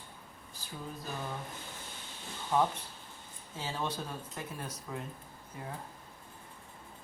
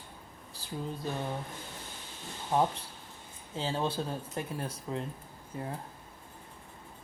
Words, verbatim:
through the hubs and also the thickness spring here.